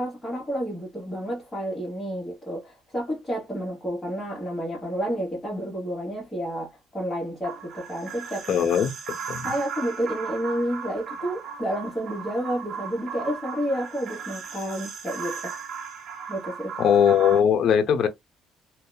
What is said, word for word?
sekarang aku lagi butuh banget file ini gitu. Terus aku chat temanku, karena namanya online ya, kita berhubungannya via online chat gitu kan. Terus chat, ayo aku butuh ini ini ini. Nah itu tuh nggak langsung dijawab, bisa jadi kayak eh sorry ya aku habis makan kayak gitu. Gitu sih. Oh, lah itu ber